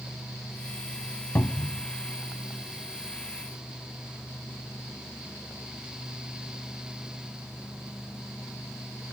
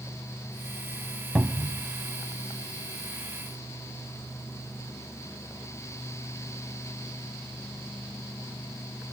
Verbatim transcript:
(no speech)